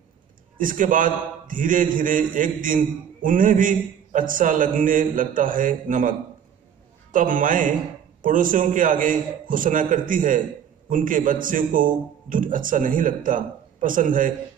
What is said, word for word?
इसके बाद धीरे धीरे एक दिन उन्हें भी अच्छा लगने लगता है नमक। तब माएँ पड़ोसियों के आगे घोषणा करती है, उनके बच्चे को दूध अच्छा नहीं लगता, पसंद है